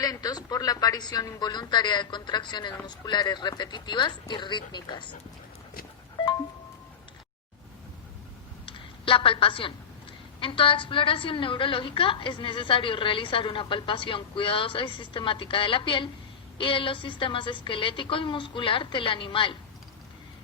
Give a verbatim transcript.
violentos por la aparición involuntaria de contracciones musculares repetitivas y rítmicas. La palpación. En toda exploración neurológica es necesario realizar una palpación cuidadosa y sistemática de la piel y de los sistemas esquelético y muscular del animal.